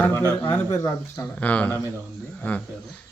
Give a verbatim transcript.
ఆయన పేరు రాపించాడు.